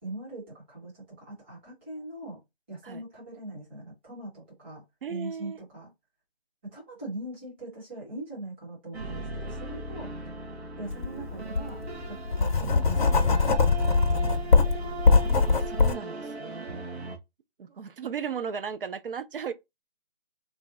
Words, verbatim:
芋類とかかぼちゃとか、あと赤系の野菜はい。も食べれないんですよ。だからトマトとかえ人参とえ。か。トマト、人参って私はいいんじゃないかなと思ったんですけど、それも野菜の中では、やっぱり食べれないんですよ。ええ、そうなんですね。なんか食べるものがなんかなくなっちゃう